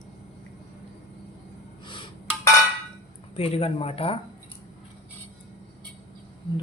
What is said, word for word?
పెరుగు అన్నమాట.